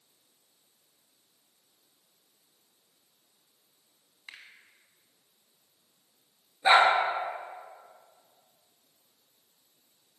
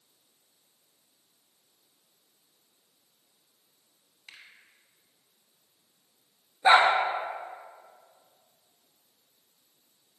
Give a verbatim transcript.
(no speech)